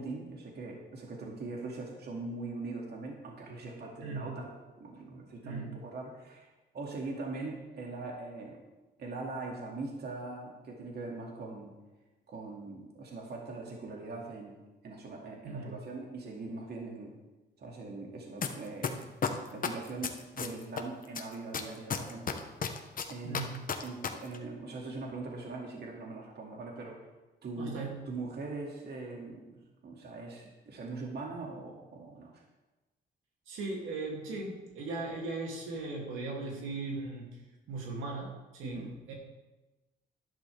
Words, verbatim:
Yo sé que, yo sé que Turquía y Rusia son muy unidos también, aunque Rusia es parte de la OTAN, me parece también un poco raro. O seguir también el, eh, el ala islamista, que tiene que ver más con, con o sea, la falta de secularidad en, en, la, en la población, y seguir más bien el, ¿sabes? El, eso, eh, la aplicación del Islam en la vida diaria. O sea, esto es una pregunta personal y si quieres no me lo respondo, ¿vale? Pero ¿tu, ¿tu mujer es, eh, o sea, es, es musulmana o, o no? Sí, eh, sí, ella, ella es, eh, podríamos decir, musulmana, sí. Eh,